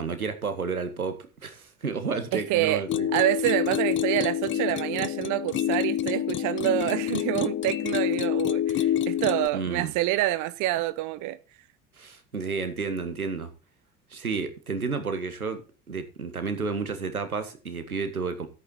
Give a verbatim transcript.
cuando quieras puedas volver al pop o al techno. Es que a veces me pasa que estoy a las ocho de la mañana yendo a cursar y estoy escuchando tipo, un techno y digo, uy, esto mm. me acelera demasiado, como que... Sí, entiendo, entiendo. Sí, te entiendo porque yo de, también tuve muchas etapas y de pibe tuve como,